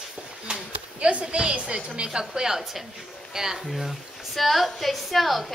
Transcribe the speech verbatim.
Mm. Use this to make a quilt. Yeah. Yeah. So the silk